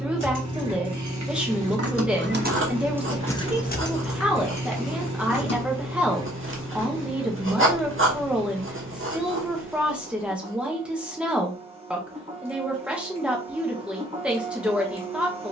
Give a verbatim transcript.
threw back the lid, the fisherman looked within, and there was the prettiest little palace that man's eye ever beheld, all made of mother of pearl and silver frosted as white as snow. And they were freshened up beautifully, thanks to Dorothy's thoughtfulness.